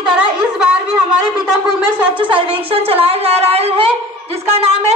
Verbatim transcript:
तरह इस बार भी हमारे पीथमपुर में स्वच्छ सर्वेक्षण चलाया जा रहा है जिसका नाम है